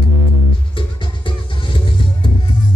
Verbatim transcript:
(no speech)